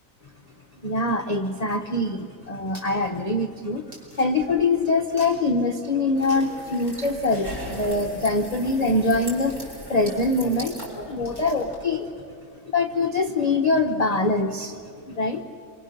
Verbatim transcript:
Yeah, exactly. Uh, I agree with you. Healthy food is just like investing in your future self. Uh, junk food is enjoying the present moment. Both are okay, but you just need your balance, right?